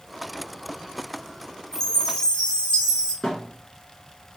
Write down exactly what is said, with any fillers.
(no speech)